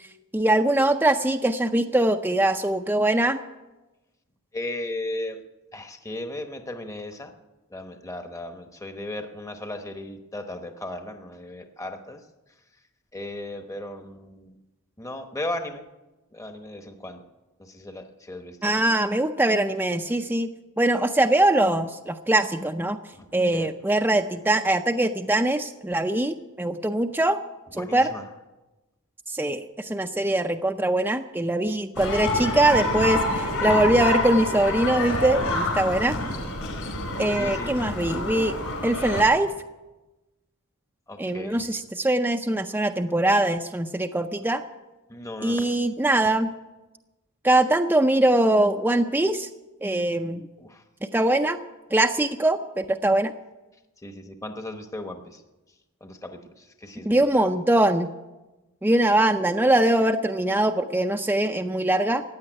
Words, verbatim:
¿Y alguna otra sí que hayas visto que digas, uh, qué buena? Eh, es que me, me terminé esa, la, la verdad, me- soy de ver una sola serie y tratar de acabarla, no de ver hartas. Eh, pero mm, no, veo anime, veo anime de vez en cuando. No sé si, se la- si has visto anime. Ah, me gusta ver anime, sí, sí. Bueno, o sea, veo los, los clásicos, ¿no? Sí, Eh, Guerra de Titanes, Ataque de Titanes, la vi, me gustó mucho, súper. buenísima. Sí, es una serie de recontra buena, que la vi cuando era chica, después la volví a ver con mis sobrinos, ¿viste? Y está buena. Sí, Eh, ¿qué sí. más vi? Vi Elfen Life, eh, Ok. no sé si te suena, es una sola temporada, es una serie cortita. No, no, no. Y nada, cada tanto miro One Piece, eh, Uf. está buena, clásico, pero está buena. Sí, sí, sí. ¿Cuántos has visto de One Piece? ¿Cuántos capítulos? Es que sí, es Vi un muy largo. montón, vi una banda, no la debo haber terminado porque no sé, es muy larga.